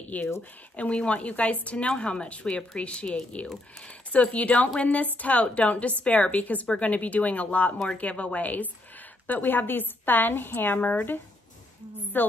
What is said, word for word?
you, and we want you guys to know how much we appreciate you. So if you don't win this tote, don't despair, because we're going to be doing a lot more giveaways. But we have these fun hammered mm-hmm. silver